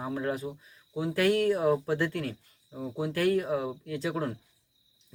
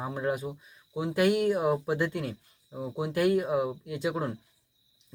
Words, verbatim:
महामंडळ असो कोणत्याही पद्धतीने कोणत्याही याच्याकडून